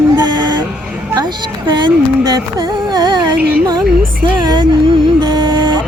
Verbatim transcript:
sende, aşk bende, ferman sende.